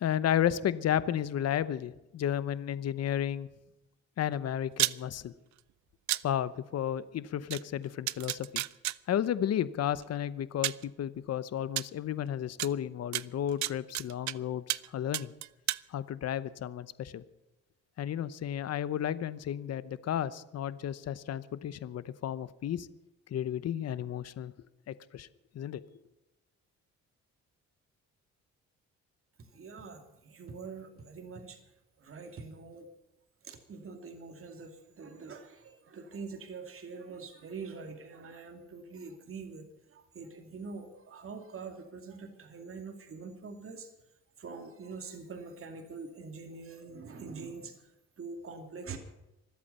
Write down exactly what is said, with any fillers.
And I respect Japanese reliability, German engineering, and American muscle power before it reflects a different philosophy. I also believe cars connect because people because almost everyone has a story involving road trips, long roads, or learning how to drive with someone special. And you know, saying I would like to end saying that the cars not just as transportation but a form of peace, creativity, and emotional expression, isn't it? Yeah, you were very much right. You know, you know the emotions, the, the, the, the things that you have shared was very right, and I am totally agree with it. And you know how car represent a timeline of human progress, from you know simple mechanical engineering engines to complex